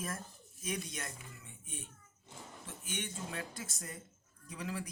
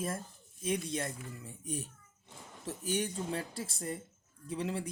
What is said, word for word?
है, ए दिया है गिवन में ए, तो ए जो मैट्रिक्स है गिवन में